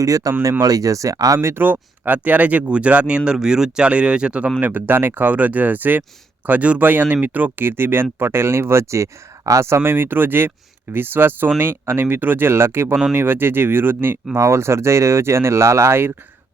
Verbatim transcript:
Video તમને મળી જશે। આ મિત્રો અત્યારે જે ગુજરાતની અંદર વિરોધ ચાલી રહ્યો છે તો તમને બધાને ખબર જ હશે ખજૂરભાઈ અને મિત્રો કીર્તિબેન પટેલની વચ્ચે આ સમય મિત્રો જે વિશ્વાસ સોની અને મિત્રો જે લકી પનોની વચ્ચે જે વિરોધની માહોલ સર્જાઈ રહ્યો છે અને લાલ આહિર